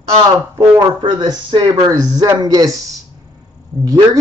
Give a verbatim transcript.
of four for the Sabres, Zemgus Girgensons.